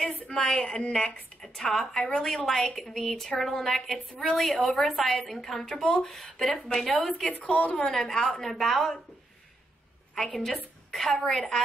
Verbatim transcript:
is my next top. I really like the turtleneck. It's really oversized and comfortable, but if my nose gets cold when I'm out and about, I can just cover it up.